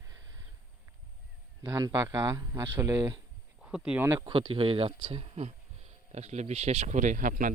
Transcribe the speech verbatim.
ধান পাকা আসলে ক্ষতি অনেক ক্ষতি হয়ে যাচ্ছে। আসলে বিশেষ করে আপনার